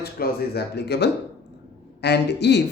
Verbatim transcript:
clause is applicable, and if